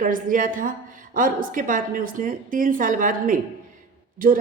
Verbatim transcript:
कर्ज लिया था और उसके बाद में उसने तीन साल बाद में जो